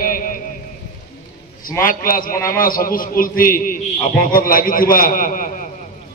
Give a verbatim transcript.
smart class बनामा सब school थी आपनकर लागि थिबा